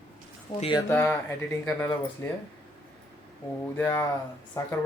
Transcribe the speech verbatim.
ती आता एडिटिंग करण्याला बसली आहे. उद्या साखर